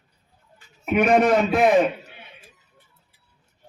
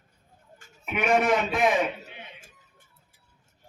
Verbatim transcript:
క్రీడలు అంటే